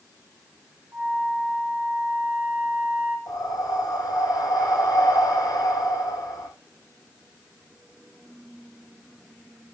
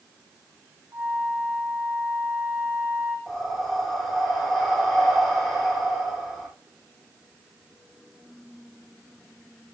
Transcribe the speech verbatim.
(no speech)